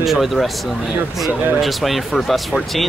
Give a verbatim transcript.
enjoyed the rest of the night. So we're just waiting for bus fourteen.